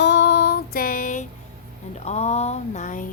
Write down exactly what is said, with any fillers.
all day and all night.